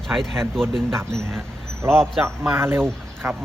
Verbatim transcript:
ใช้แทนตัวดึงดับนี่นะฮะรอบจะมาเร็วครับ